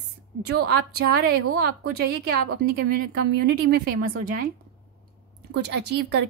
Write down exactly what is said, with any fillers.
जो आप चाह रहे हो, आपको चाहिए कि आप अपनी कम्युनिटी में फेमस हो जाएं, कुछ अचीव कर